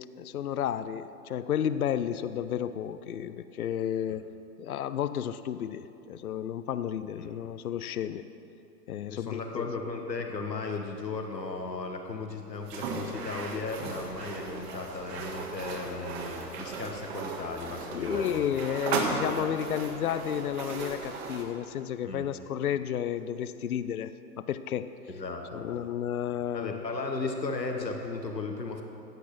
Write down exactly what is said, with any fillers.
sono rari, cioè quelli belli sono davvero pochi, perché a volte sono stupidi, cioè sono- non fanno ridere, sono, sono scemi. Eh, E sono soprattutto d'accordo con te che ormai oggigiorno la, comugi- la comicità odierna ormai è diventata veramente di scarsa qualità, di basso sì, livello. eh, ci siamo americanizzati nella maniera cattiva, nel senso che fai una Mm. scorreggia e dovresti ridere, ma perché? Cioè, Esatto. non, Vabbè, parlando di scoreggia, appunto, con il primo